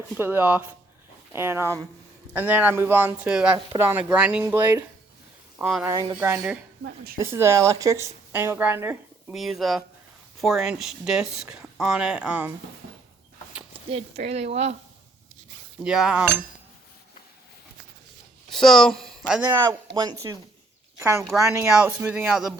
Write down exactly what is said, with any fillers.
completely off. And um, and then I move on to, I put on a grinding blade on our angle grinder. This is an Electrics angle grinder. We use a four inch disc on it. Um, Did fairly well. Yeah. Um. So, and then I went to kind of grinding out, smoothing out the